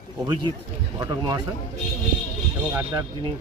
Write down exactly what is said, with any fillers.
অভিজিৎ ঘটক মহাশয় এবং আড্ডার যিনি